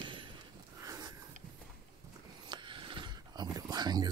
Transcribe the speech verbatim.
I've got the hangers.